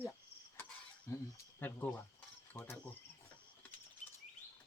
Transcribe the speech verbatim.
Thật cô à? Có ta cô.